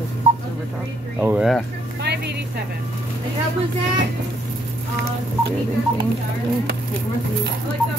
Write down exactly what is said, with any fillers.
Oh yeah. five eighty-seven. And that was that. Uh,